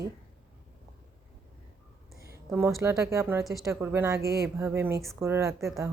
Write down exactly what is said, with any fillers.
তো মশলাটাকে আপনারা চেষ্টা করবেন আগে এভাবে মিক্স করে রাখতে, তাহলে